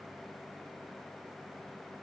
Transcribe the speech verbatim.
(no speech)